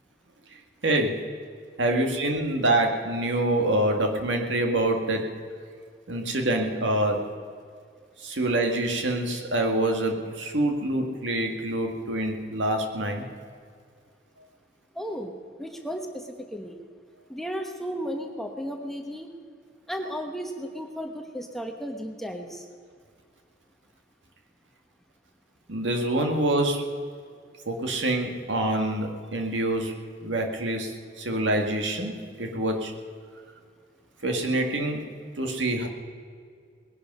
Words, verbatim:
Hey, have you seen that new uh, documentary about that incident or civilizations? I was absolutely glued to it last night. Oh, which one specifically? There are so many popping up lately. I'm always looking for good historical deep dives. This one was focusing on Indus Valley civilization. It was fascinating to see